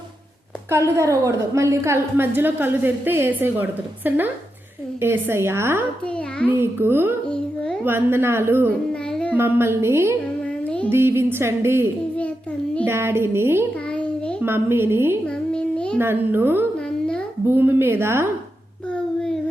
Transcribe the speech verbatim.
కళ్ళు తెరవకూడదు, మళ్ళీ కళ్ళు మధ్యలో కళ్ళు తెరితే ఏసై కొడతాడు. సరేనా? ఏసయ్యా నీకు వందనాలు, మమ్మల్ని దీవించండి, డాడీని మమ్మీని నన్ను భూమి మీద